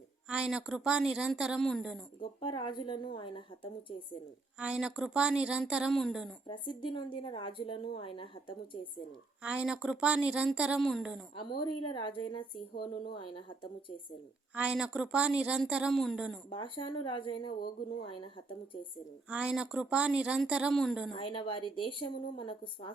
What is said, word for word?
ఆయన కృప నిరంతరం ఉండును. గొప్ప రాజులను ఆయన హతము చేసెను. ఆయన కృప నిరంతరం ఉండును. ప్రసిద్ధి నొందిన రాజులను ఆయన హతము చేసెను. ఆయన కృప నిరంతరం ఉండును. అమోరీల రాజైన సిహోనును ఆయన హతము చేసెను. ఆయన కృప నిరంతరం ఉండును. బాషాను రాజైన ఓగును ఆయన హతము చేసెను. ఆయన కృప నిరంతరం ఉండును. ఆయన వారి దేశమును మనకు స్వాస్థ్యముగా